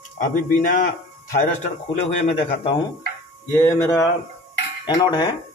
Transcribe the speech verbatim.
अभी बिना थायरिस्टर खुले हुए मैं दिखाता हूँ। ये मेरा एनोड है,